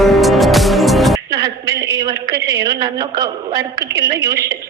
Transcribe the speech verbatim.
నా హస్బెండ్ ఏ వర్క్ చేయరు, నన్ను ఒక వర్క్ కింద యూజ్ చేస్తారు.